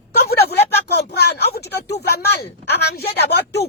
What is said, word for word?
Comme vous ne voulez pas comprendre, on vous dit que tout va mal. Arrangez d'abord tout.